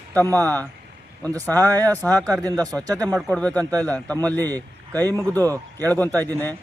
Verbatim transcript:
ತಮ್ಮ ಒಂದು ಸಹಾಯ ಸಹಕಾರದಿಂದ ಸ್ವಚ್ಛತೆ ಮಾಡಿಕೊಡ್ಬೇಕಂತ ಇಲ್ಲ ತಮ್ಮಲ್ಲಿ ಕೈ ಮುಗಿದು ಕೇಳ್ಕೊತಾ ಇದ್ದೀನಿ.